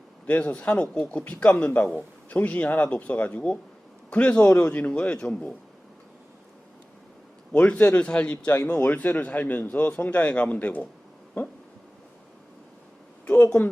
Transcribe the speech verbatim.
내서 사놓고 그 빚 갚는다고 정신이 하나도 없어가지고 그래서 어려워지는 거예요. 전부. 월세를 살 입장이면 월세를 살면서 성장해 가면 되고 어? 조금